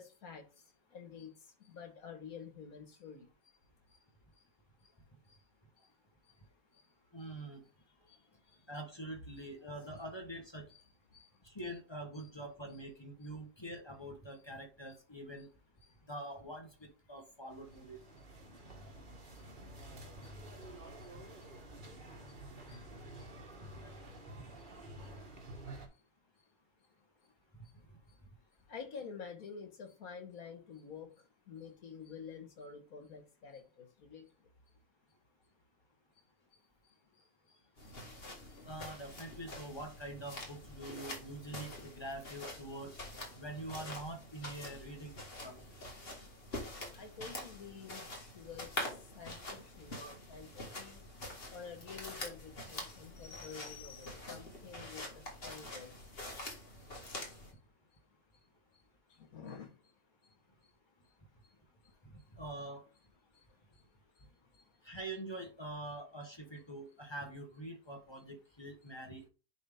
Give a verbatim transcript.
just facts and dates, but a real human story. Mm, absolutely. Uh, the other did such sheer uh, good job for making you care about the characters, even the ones with uh, followed movies. I can imagine it's a fine line to walk, making villains or complex characters relatable. Uh, definitely. So, what kind of books do you usually gravitate towards when you are not in a reading slump? I tend to lean towards science fiction or fantasy, or a really well written contemporary novel, something with a strong voice. Uh, I enjoy uh, a Shifi too. Have you read a Project Hill Mary?